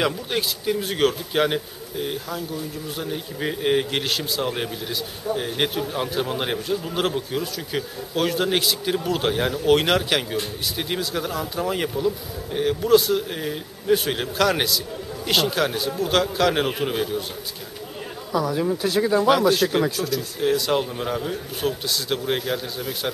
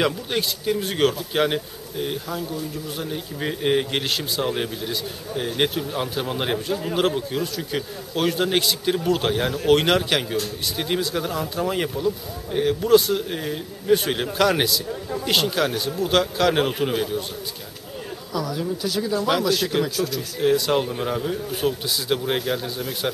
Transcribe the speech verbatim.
Yani burada eksiklerimizi gördük. Yani e, hangi oyuncumuzda ne gibi e, gelişim sağlayabiliriz, e, ne tür antrenmanlar yapacağız, bunlara bakıyoruz. Çünkü oyuncuların eksikleri burada. Yani oynarken görünüyor. İstediğimiz kadar antrenman yapalım. E, burası e, ne söyleyeyim, karnesi. İşin ha. karnesi. Burada karne notunu veriyoruz artık yani. Anladım. Teşekkür ederim. Var mı başka eklemek istediğiniz? Çok çok e, sağ olun Ömer abi. Bu soğukta siz de buraya geldiniz, emek